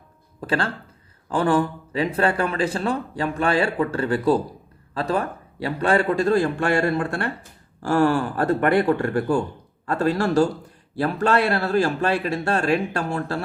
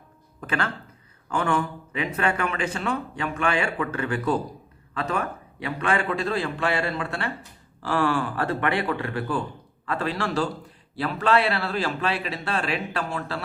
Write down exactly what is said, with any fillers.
ಓಕೆನಾ. ಅವನು rent free ಅಕಾಮಿಡೇಷನ್ನು employer ಕೊಟ್ಟಿರಬೇಕು, ಅಥವಾ ಎಂಪ್ಲಾಯರ್ ಕೊಟ್ಟಿದ್ರು ಎಂಪ್ಲಾಯರ್ ಏನು ಮಾಡ್ತಾನೆ ಅದು ಬಾಡಿಗೆ ಕೊಟ್ಟಿರಬೇಕು. ಅಥವಾ ಇನ್ನೊಂದು, ಎಂಪ್ಲಾಯರ್ ಏನಾದರೂ ಎಂಪ್ಲಾಯಿ ಕಡೆಯಿಂದ ರೆಂಟ್ ಅಮೌಂಟನ್ನು